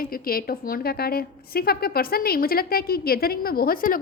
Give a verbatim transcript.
क्योंकि eight of वॉन्ड का card है। सिर्फ आपके पर्सन नहीं, मुझे लगता है कि गैदरिंग में बहुत से लोग